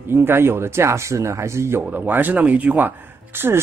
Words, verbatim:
应该有的架势呢还是有的。我还是那么一句话，至